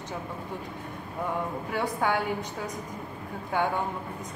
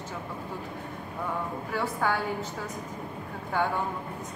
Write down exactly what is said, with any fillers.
ampak tudi uh, preostalim štiridesetim hektarom